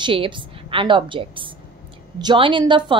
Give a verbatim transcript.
shapes and objects. Join in the fun.